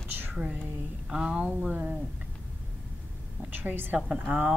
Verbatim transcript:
tree. Oh, look. That tree's helping all